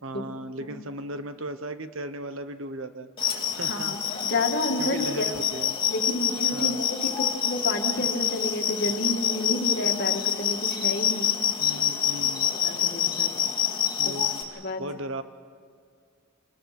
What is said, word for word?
तो हाँ, लेकिन समंदर में तो ऐसा है कि तैरने वाला भी डूब जाता है। हाँ, ज़्यादा अंदर क्योंकि नहीं लहरें गए थे, होती हैं। लेकिन ऊँची-ऊँची हाँ। नदी थी तो पूरा पानी के अंदर चले गए थे, ज़मीन मिल ही नहीं रहा है, पैरों के तले कुछ है ही नहीं। हुँ, हुँ। ऐसा मेरे साथ। तो वही, उसके बाद बहुत डरा